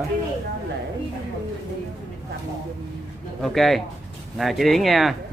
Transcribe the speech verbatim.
Ok, nè chị Điển nha.